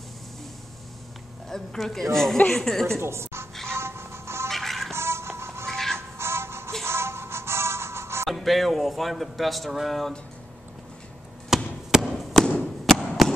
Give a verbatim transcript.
I'm crooked. Yo, crystals. I'm Beowulf. I'm the best around.